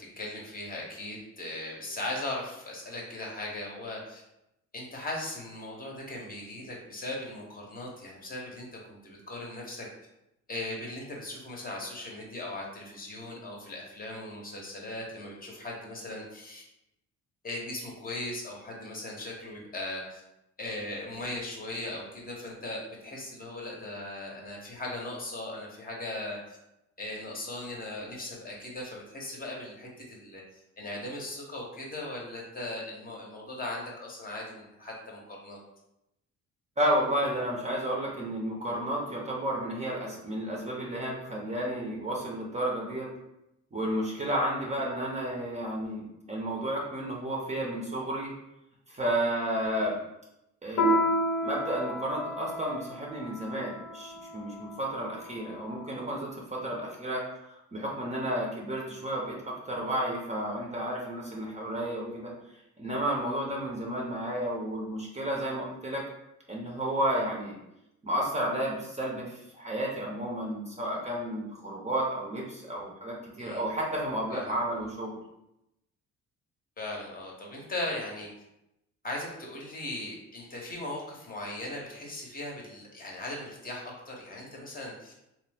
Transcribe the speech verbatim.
تتكلم فيها أكيد، آه، بس عايز أعرف أسألك كده حاجة، هو أنت حاسس إن الموضوع ده كان بييجي لك بسبب المقارنات، يعني بسبب اللي أنت كنت بتقارن نَفْسك آآ باللي أنت بتشوفه مثلًا على السوشيال ميديا أو على التلفزيون أو في الأفلام والمسلسلات، لمّا بتشوف حد مثلًا آآ جسمه كويس أو حد مثلًا شكله بيبقى آآ مميز شوية أو كده، فأنت بتحس اللي هو لأ، ده أنا في حاجة ناقصة، أنا في حاجة آآ ناقصاني، أنا نِفْسي أبقى كده، فبتحس بقى بالحتّة ال انعدام الثقة وكده، والّا أنت الم الموضوع ده عندك أصلًا عادي من غير حتى مقارنات؟ لا والله ده أنا مش عايز أقول لك إن المقارنات يعتبر من هي الأس من الأسباب اللي هي مخلّياني واصل للدرجة ديّة، والمشكلة عندي بقى إن أنا يعني الموضوع إكمنه هو فيّا من صغري، ف آمم، مبدأ المقارنات أصلًا بيصاحبني من زمان، مش مش مش من الفترة الأخيرة، هو ممكن يكون زاد في الفترة الأخيرة بحكم إن أنا كبرت شوية وبقيت أكتر وعي، فأنت عارف الناس اللي حواليّا وكده، إنما الموضوع ده من زمان معايا، والمشكلة زي ما قُلت لك إن هو يعني مأثّر عليَّ بالسلب في حياتي عمومًا، سواء كان خروجات أو لبس أو حاجات كتير، أو إمم، حتى في مقابلات فعلًا، عمل وشغل. فعلًا آه. طَب أنت يعني عايزك تقول لي أنت في مواقف معيّنة بتحس فيها بال يعني عدم الارتياح أكتر؟ يعني أنت مثلًا